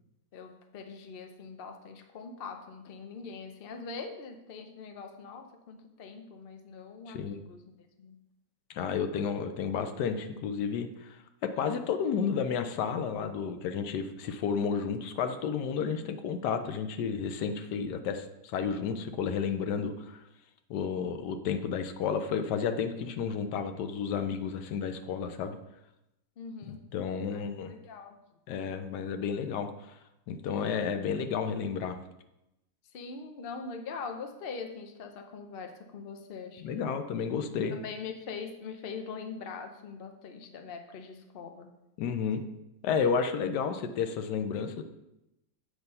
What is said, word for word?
Eu perdi, assim, bastante contato, não tenho ninguém, assim, às vezes tem aquele negócio, nossa, quanto tempo, mas não Sim. amigos mesmo. Ah, eu tenho, eu tenho bastante. Inclusive, é quase todo mundo da minha sala lá do que a gente se formou juntos, quase todo mundo a gente tem contato. A gente recente fez, até saiu juntos, ficou relembrando o, o tempo da escola. Foi, fazia tempo que a gente não juntava todos os amigos assim da escola, sabe? Uhum. Ai, que Então, legal. é, mas é bem legal. Então é, é bem legal relembrar. Sim, não, legal, gostei, assim, de ter essa conversa com você, acho que Legal, também gostei. também me fez, me fez lembrar, assim, bastante da minha época de escola. Uhum. É, eu acho legal você ter essas lembranças.